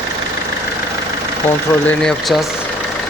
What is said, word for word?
kontrollerini yapacağız.